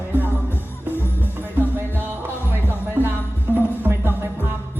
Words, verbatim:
ไม่ต้องไปร้องไม่ต้องไปรำไม่ต้องไปพำ